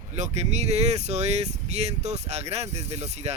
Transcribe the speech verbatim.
Lo que mide eso es vientos a grandes velocidades.